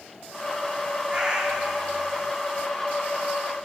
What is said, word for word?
(no speech)